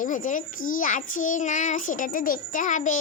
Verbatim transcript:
এর ভেতরে কি আছে না সেটা তো দেখতে হবে।